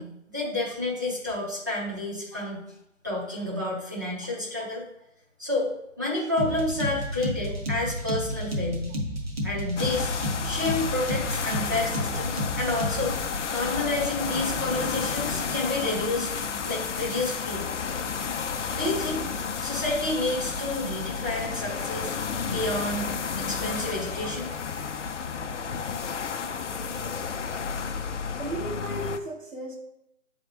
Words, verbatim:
They definitely stops families from talking about financial struggle. So, money problems are treated as personal failure, and this shame protects unfair system. And also, normalizing these conversations can be reduced, like reduce fear. Do you think society needs to redefine success beyond expensive education? Redefining success